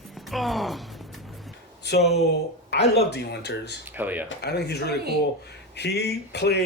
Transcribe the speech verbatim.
Oh. So I love Dean Winters. Hell yeah. I think he's really cool. He played